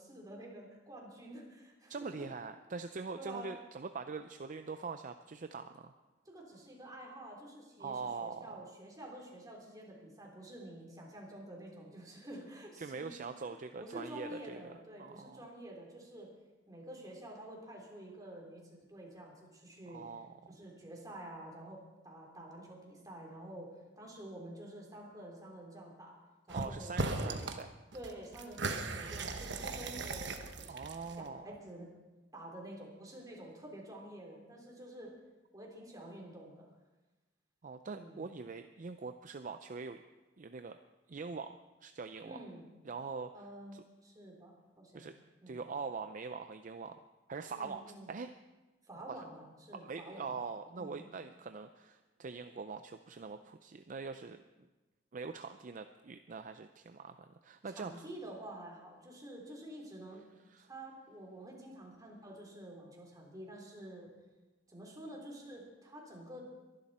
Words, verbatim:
四的那个冠军。这么厉害，但是最后、啊、最后就怎么把这个球的运动放下，不继续打呢？这个只是一个爱好，就是其实是学校、哦、学校跟学校之间的比赛，不是你想象中的那种，就是就没有想走这个专业的这个，对，不是专业的，就是每个学校他会派出一个女子队这样子出去，哦、就是决赛啊，然后打打篮球比赛，然后当时我们就是三个人三个人这样打。哦，是三人三人比赛。对，三人比赛，哦，小孩子打的那种，不是那种特别专业的，但是就是我也挺喜欢运动的。哦，但我以为英国不是网球也有有那个英网，是叫英网，嗯、然后呃是吧？好像就是就有澳网、美网和英网，还是法网？嗯、哎，法网是没哦，那我那可能在英国网球不是那么普及，那要是没有场地呢，那还是挺麻烦的。那这样场地的话还好，就是就是一直呢，他我我会经常看到就是网球场地，但是怎么说呢，就是它整个